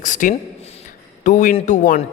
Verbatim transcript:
sixteen, two into one,